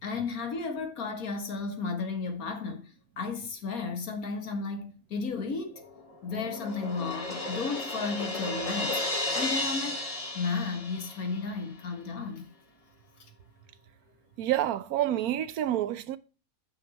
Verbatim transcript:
And have you ever caught yourself mothering your partner? I swear, sometimes I'm like, did you eat? Wear something long. Don't forget your meds. And then I'm like, man, he's twenty-nine. Calm down. Yeah, for me it's emotional.